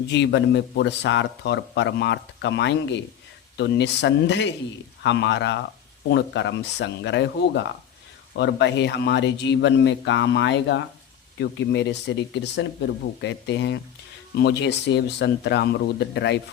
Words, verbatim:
जीवन में पुरुषार्थ और परमार्थ कमाएंगे तो निस्संदेह ही हमारा पुण्य कर्म संग्रह होगा और वह हमारे जीवन में काम आएगा। क्योंकि मेरे श्री कृष्ण प्रभु कहते हैं, मुझे सेब संतरा अमरूद ड्राई